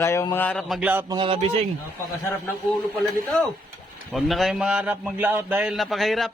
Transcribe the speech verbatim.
Kayong mangarap maglaot mga kabising. Napakasarap ng ulo pala nito. Huwag na kayong mangarap maglaot dahil napakahirap.